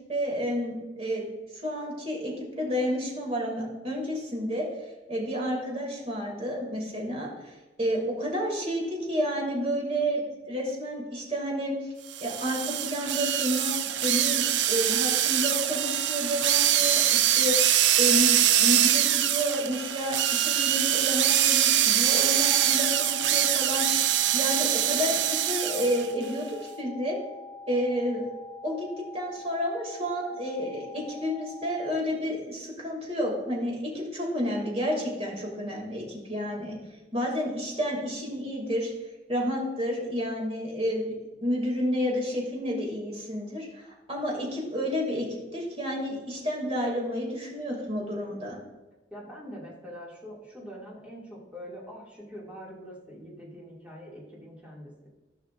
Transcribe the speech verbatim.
Ve, emm, eee, şu anki ekiple dayanışma var ama öncesinde, eee, bir arkadaş vardı mesela. Eee, o kadar şeydi ki yani böyle resmen, işte, hani, eee, arka planda senin benim, eee, hakkımda konuşuyor devamlı, işte, eee, ilgili gidiyor mesela işe gelince yalan konuşuyor, onun hakkında konuşuyor falan. Yani o kadar irite, eee, ediyordu ki bizi. Eee, o gittikten sonra ama şu an, eee, ekibimizde öyle bir sıkıntı yok. Hani, ekip çok önemli, gerçekten çok önemli ekip yani. Bazen işten işin iyidir, rahattır, yani, eee, müdürünle ya da şefinle de iyisindir ama ekip öyle bir ekiptir ki yani işten bile ayrılmayı düşünüyorsun o durumda. Ya, ben de mesela şu şu dönem en çok böyle, "Ah, şükür bari burası iyi." dediğim hikâye ekibin kendisi.